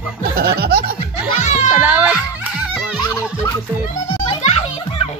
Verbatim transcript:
Salamat. one minute fifty-six.